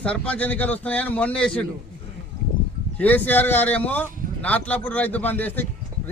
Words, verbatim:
సర్పంచ్ ఎన్నికలు వస్తున్నాయని మొన్న వేసిండు. కేసీఆర్ గారేమో నాట్లప్పుడు రైతు బంద్ వేస్తే